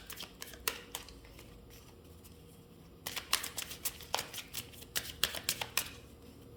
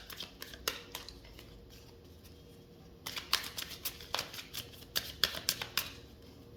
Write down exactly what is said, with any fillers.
(no speech)